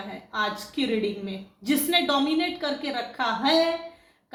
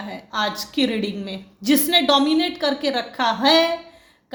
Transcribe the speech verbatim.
है आज की रीडिंग में, जिसने डोमिनेट करके रखा है